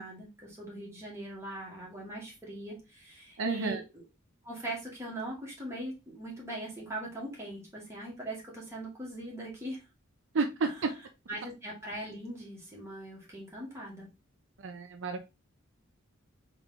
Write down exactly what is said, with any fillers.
que eu sou do Rio de Janeiro, lá a água é mais fria, Aham. e confesso que eu não acostumei muito bem, assim, com água tão quente, tipo assim: "Ai, parece que eu tô sendo cozida aqui". Mas, assim, a praia é lindíssima, eu fiquei encantada. É, mara